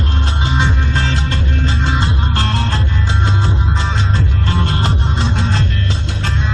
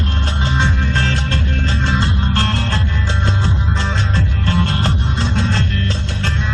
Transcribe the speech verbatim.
(no speech)